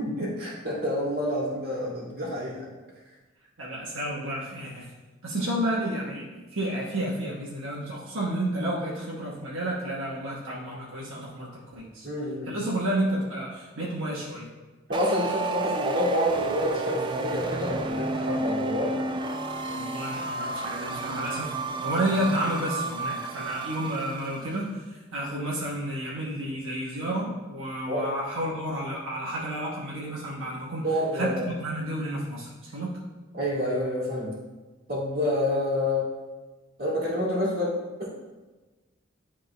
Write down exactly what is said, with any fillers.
والله العظيم ده دي حقيقة. لا بأس والله خير. بس ان شاء الله يعني يعني فيها فيها فيها باذن الله، خصوصا ان انت لو بقيت خبره في مجالك، لا لا والله تتعامل معامله كويسه وتاخد مرتب كويس. مم. القصه كلها ان انت تبقى بقيت مميز شويه. أنا أصلا كنت خبرة في الموضوع ده، وأنا كنت بشتغل في المجال ده كده، وكنت بتعامل مع الموضوع. والله انا ما اعرفش حاجه بصراحه للاسف. هو انا ليا ابن عمي بس هناك، فانا يوم ما كده اخد مثلا يعمل لي زي زياره و- اه واحاول ادور على على حاجه لها علاقه بمجالي مثلا بعد ما اكون نقط خدت يعني. بطلان الدولي هنا في مصر، وصل لك؟ أيوه أيوه أيوه فهمت. طب آه، أنا بكلمك دلوقتي